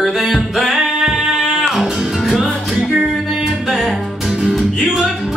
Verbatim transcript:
than thou, country girl than thou. You wouldn't